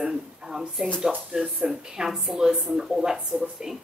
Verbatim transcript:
and um, seeing doctors and counsellors and all that sort of thing.